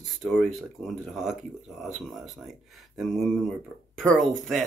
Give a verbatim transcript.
Stories like going to the hockey was awesome last night. Them women were pearl fed.